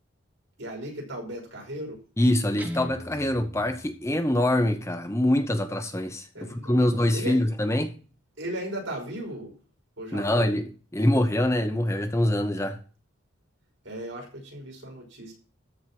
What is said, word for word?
E é ali que tá o Beto Carreiro? Isso, ali que tá o Beto Carreiro, um parque enorme, cara. Muitas atrações. Eu fui com meus dois filhos Ele, também. ele ainda tá vivo? Ou já Não, foi? ele, ele morreu, né? Ele morreu já tem uns anos já. É, eu acho que eu tinha visto a notícia.